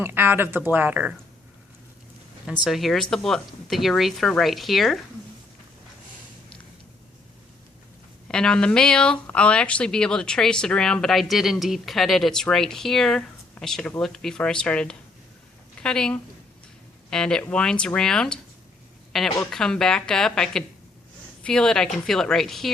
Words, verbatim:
out of the bladder. And so here's the, the urethra right here. And on the male, I'll actually be able to trace it around, but I did indeed cut it. It's right here. I should have looked before I started cutting. And it winds around, and it will come back up. I could feel it. I can feel it right here.